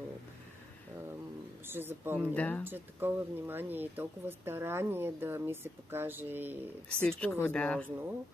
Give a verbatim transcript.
ще запомня, да. че такова внимание и толкова старание да ми се покаже всичко, всичко възможно. Да.